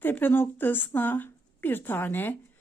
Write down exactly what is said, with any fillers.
tepe noktasına bir tane